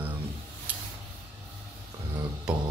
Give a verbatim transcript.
um, uh, bomb.